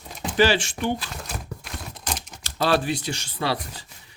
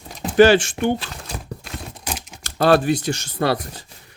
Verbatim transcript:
пять штук А двести шестнадцать.